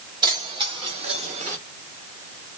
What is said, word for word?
(no speech)